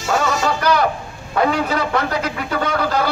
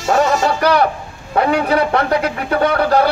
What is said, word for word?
మరొక పక్క పండించిన పంటకి గిట్టుబాటు ధర